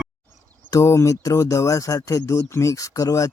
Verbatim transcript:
તો મિત્રો દવા સાથે દૂધ મિક્સ કરવા